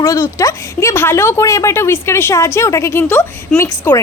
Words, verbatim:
গুঁড়ো দুধটা দিয়ে ভালো করে এবার একটা হুইস্কারের সাহায্যে ওটাকে কিন্তু মিক্স করে